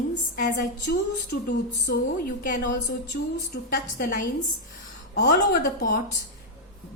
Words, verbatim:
As I choose to do so, you can also choose to touch the lines all over the pot